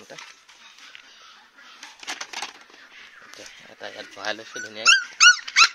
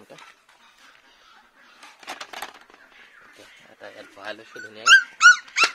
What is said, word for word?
आता आता यात पाहायला धुनीया